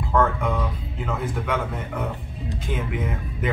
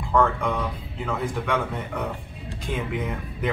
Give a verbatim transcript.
part of, you know, his development of Ken being there.